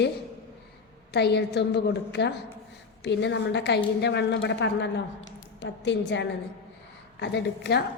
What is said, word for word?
തയ്യൽ തുമ്പ് കൊടുക്കുക. പിന്നെ നമ്മുടെ കയ്യിൻ്റെ വണ്ണം ഇവിടെ പറഞ്ഞല്ലോ പത്ത് ഇഞ്ചാണെന്ന്, അതെടുക്കുക.